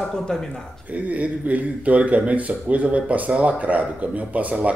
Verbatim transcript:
contaminado. Ele, ele, ele, teoricamente, essa coisa vai passar lacrado, o caminhão passa lacrado.